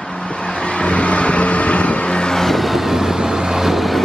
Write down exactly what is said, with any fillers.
(no speech)